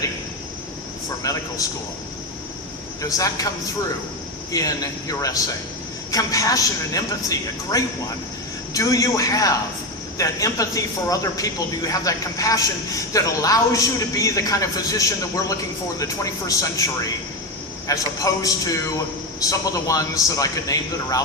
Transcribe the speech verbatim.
for medical school. Does that come through in your essay? Compassion and empathy, a great one. Do you have that empathy for other people? Do you have that compassion that allows you to be the kind of physician that we're looking for in the twenty-first century, as opposed to some of the ones that I could name that are out